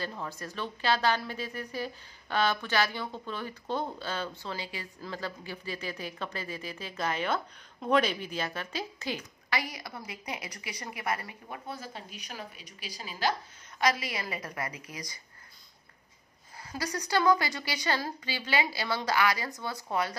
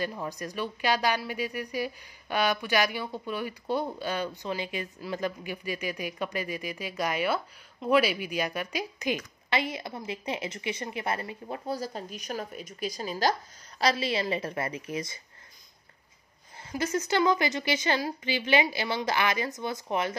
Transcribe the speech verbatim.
And horses. लोग क्या दान में देते थे? पुजारियों को, पुरोहित को सोने के मतलब गिफ्ट देते थे, कपड़े देते थे, गाय और घोड़े भी दिया करते थे। आइए अब हम देखते हैं एजुकेशन के बारे में कि what was the condition of education in the early and later वैदिक as. The system of education prevalent among the Aryans was called the